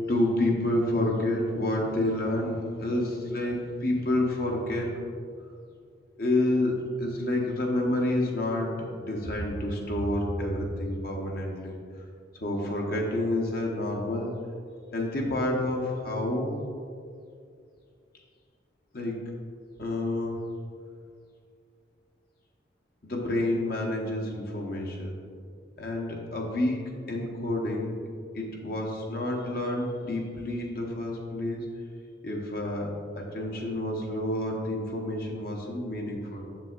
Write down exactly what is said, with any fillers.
Do people forget what they learn? Is like people forget is, is like the memory is not designed to store everything permanently. So forgetting is a normal, healthy part of how like uh, the brain manages information. And a weak encoding, it was not learned deeply in the first place if uh, attention was low or the information wasn't meaningful.